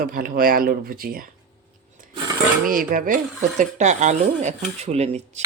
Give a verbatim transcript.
ভালো হয় আলুর ভুজিয়া। আমি এইভাবে প্রত্যেকটা আলু এখন ছুলে নিচ্ছি।